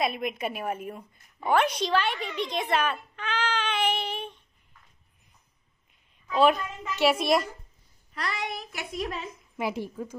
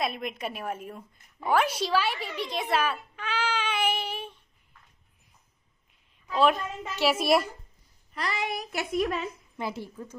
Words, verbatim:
Celebrate करने वाली हूँ और शिवाय बेबी के साथ। हाय। और कैसी है? हाय, कैसी है बहन? मैं ठीक हूँ।